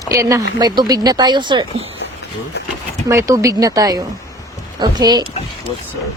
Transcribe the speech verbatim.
Yan na, may tubig na tayo, sir. Huh? May tubig na tayo. Okay? What, sir?